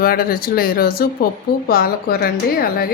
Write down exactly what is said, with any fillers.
వాడ రుచిలో ఈరోజు పప్పు పాలకూర అండి. అలాగే